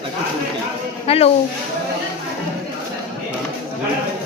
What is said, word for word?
Hello.